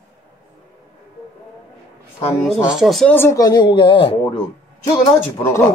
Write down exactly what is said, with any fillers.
삼, 사. 자, 써놨을 거 아니에요, 그게. 오, 육. 적어놔, 집어넣은 거.